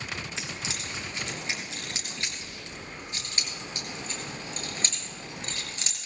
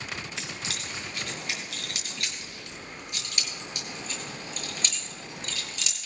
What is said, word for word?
(no speech)